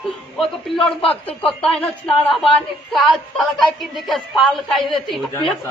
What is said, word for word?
ఒక పిల్లోడు భక్తుడు కొత్త ఆయన వచ్చినాడు వాడిని తలకాయ కిందికి పాలు కాయ